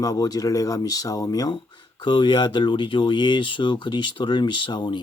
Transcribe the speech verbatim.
아버지를 내가 믿사오며 그 외아들 우리 주 예수 그리스도를 믿사오니